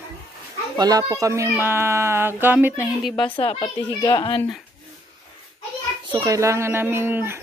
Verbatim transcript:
Wala po kaming magamit na hindi basa, pati higaan. So, kailangan naming